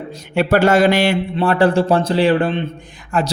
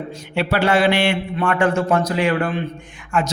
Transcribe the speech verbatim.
ఎప్పటిలాగానే మాటలతో పంచులు వేయడం, ఆ